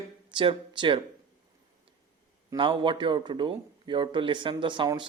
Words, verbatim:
chirp chirp. Now what you have to do, you have to listen the sounds